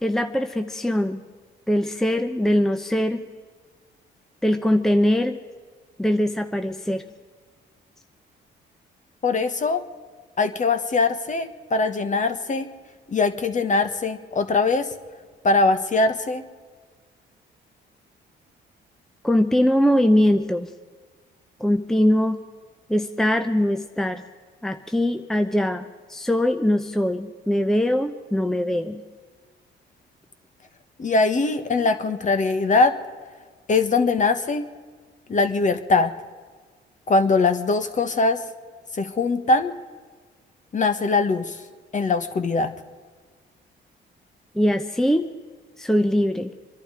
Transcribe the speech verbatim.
es la perfección del ser, del no ser, del contener, del desaparecer. Por eso hay que vaciarse para llenarse y hay que llenarse otra vez para vaciarse. Continuo movimiento, continuo estar, no estar, aquí, allá, soy, no soy, me veo, no me veo. Y ahí en la contrariedad es donde nace la libertad. Cuando las dos cosas se juntan, nace la luz en la oscuridad. Y así soy libre.